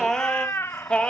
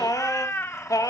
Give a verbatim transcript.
(no speech)